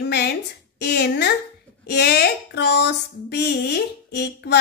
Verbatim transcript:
means in A cross B equal